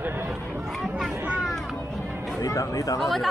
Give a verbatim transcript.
你等，你等。